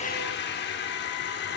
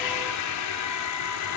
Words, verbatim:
(no speech)